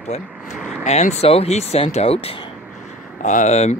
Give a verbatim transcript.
And so he sent out um,